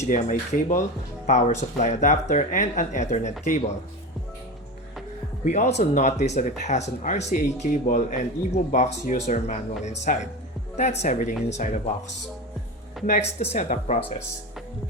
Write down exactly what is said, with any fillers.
H D M I cable, power supply adapter, and an Ethernet cable. We also noticed that it has an R C A cable and EvoBox user manual inside. That's everything inside the box. Next, the setup process.